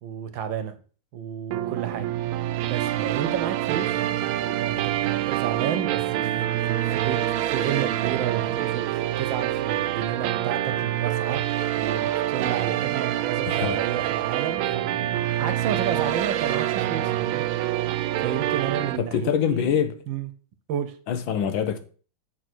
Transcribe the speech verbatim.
وتعبانة وكل حاجة، بس لو انت معاك فلوس هتبقى زعلان بس في بيت في فيلا كبيرة، وهتنزل تزعل في الجنينة بتاعتك الواسعة وتطل على أجمل مناظر طبيعية في العالم، عكس ما تبقى زعلان انك معكش فلوس. فيمكن انا انت من بتترجم بايه؟ مم. قول. اسف على مقاطعتك،